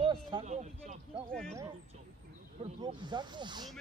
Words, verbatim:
Verploppen zakken.